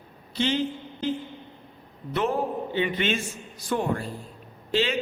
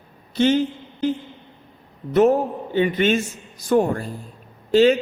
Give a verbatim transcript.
कि दो entries show हो रही हैं। एक